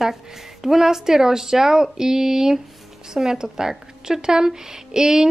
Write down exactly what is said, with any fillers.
Tak, dwunasty rozdział i w sumie to tak czytam i